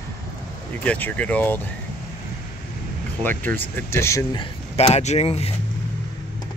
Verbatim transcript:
You get your good old collector's edition badging.